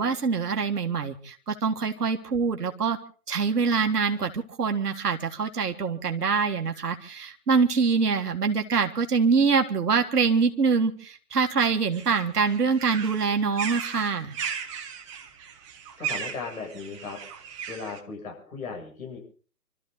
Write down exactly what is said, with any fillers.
ว่าเสนออะไรใหม่ๆก็ต้องค่อยๆพูดแล้วก็ใช้เวลานานกว่าทุกคนน่ะค่ะจะเข้าใจตรงกันได้อะนะคะบางทีเนี่ยบรรยากาศก็จะเงียบหรือว่าเกรงนิดหนึ่งถ้าใครเห็นต่างกันเรื่องการดูแลน้องอะค่ะ สถานการณ์แบบนี้ครับเวลาคุยกับผู้ใหญ่ที่มี